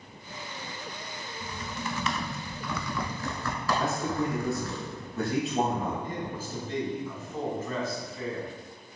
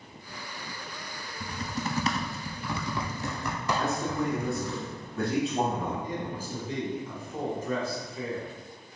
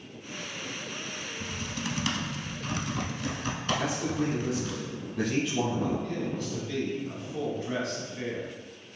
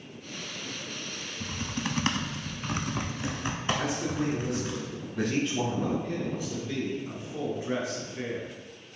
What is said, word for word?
As for Queen Elizabeth, that each one of our... It was to be a full-dress affair.